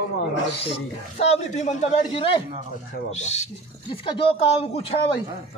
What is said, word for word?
सारी टीम अंदर बैठ जी रहे। अच्छा बाबा, जिसका जो काम कुछ है भाई।